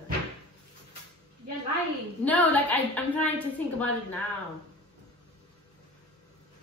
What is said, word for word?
You're lying. No, like I, I'm trying to think about it now.